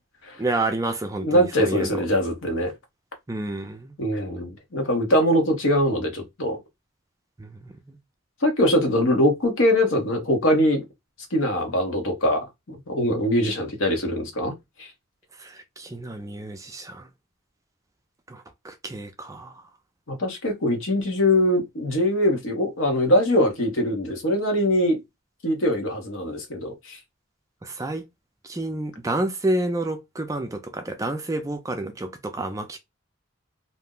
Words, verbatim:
いや、あります、本当なっちゃいにそういうそうですよね、ジの。ャズってね。うん。うん。なんか歌物と違うので、ちょっと。うん。さっきおっしゃってたロック系のやつだと、なんか他に好きなバンドとか、音楽ミュージシャンっていたりするんですか？好きなミュージシャン。ロック系か。私結構一日中 ジェイウェーブ っていう、おあの、ラジオは聞いてるんで、それなりに聞いてはいるはずなんですけど。最近、男性のロックバンドとかで男性ボーカルの曲とかあんま聞